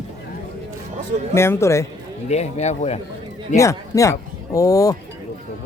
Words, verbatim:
แม่มันตัวไหนเดี๋ยวแม่พูดอ่ะเนี่ยเนี่ยโอ้